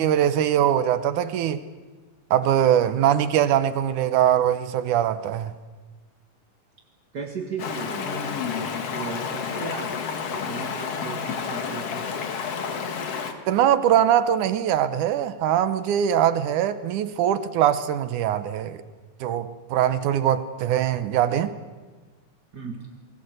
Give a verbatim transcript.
की वजह से ये हो जाता था कि अब नानी के यहाँ जाने को मिलेगा और वही सब याद आता है। कैसी थी नानी की यादें, कोई ऐसा है जो ठीक ठाक लगे? इतना पुराना तो नहीं याद है। हाँ मुझे याद है, अपनी फोर्थ क्लास से मुझे याद है जो पुरानी थोड़ी बहुत है यादें। हम्म।